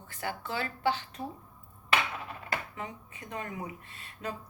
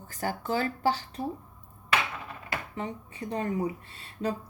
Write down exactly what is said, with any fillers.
pour que ça colle partout donc dans le moule. Donc